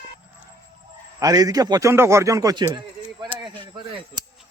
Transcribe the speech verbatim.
আর এদিকে প্রচন্ড গর্জন করছে।